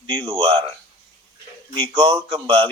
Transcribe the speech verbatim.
di luar. Nicole kembali